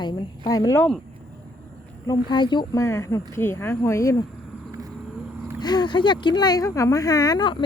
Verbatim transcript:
ไฟมันไฟมันล่มลมพายุมาหนูพี่หาหอยหนูเขาอยากกินอะไรเขาก็มาหาเนาะ